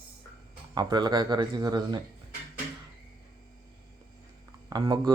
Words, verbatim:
आपल्याला काय करायची गरज नाही. मग